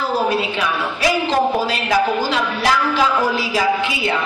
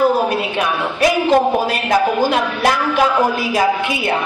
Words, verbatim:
Dominicano en componenda con una blanca oligarquía